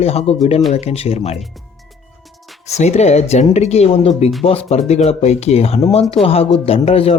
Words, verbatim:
ಹಾಗೂ ವಿಡಿಯೋನ like and share ಮಾಡಿ. ಸ್ನೇಹಿತರೆ, ಜನರಿಗೆ ಈ ಒಂದು ಬಿಗ್ ಬಾಸ್ ಸ್ಪರ್ಧಿಗಳ ಪೈಕಿ ಹನುಮಂತು ಹಾಗೂ ಧನರಾಜ್